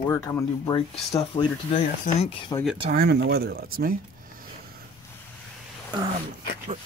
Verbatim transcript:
Work. I'm gonna do brake stuff later today, I think, if I get time and the weather lets me. Um, but